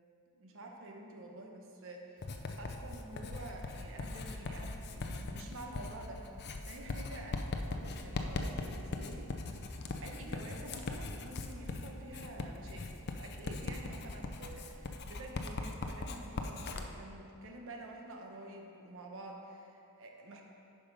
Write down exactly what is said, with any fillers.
مش عارفة يا بنتي والله، بس حاسة إن هو يعني أنا مش مع الموضوع ده. تاني حاجة أي جوازة مثلا ممكن يحصل فيها مشاكل أكيد، يعني إحنا كده اتجوزنا لازم نبقى بنتكلم بقى لو إحنا قرايب ومع بعض.